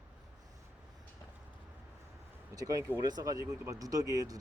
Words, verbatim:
제가 이렇게 오래 써가지고 이렇게 막 누더기예요, 누더기.